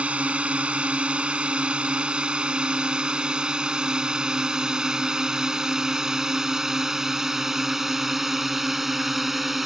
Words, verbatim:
(no speech)